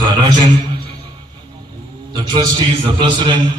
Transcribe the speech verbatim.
Rajan, the trustees, the president,